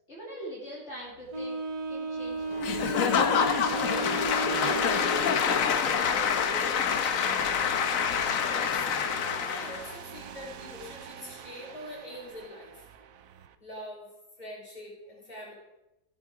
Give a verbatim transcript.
Even a little time to think can change drastically. I also feel that relationships shape our aims in life. Love, friendship, and family.